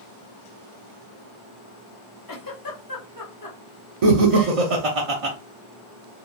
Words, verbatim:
(no speech)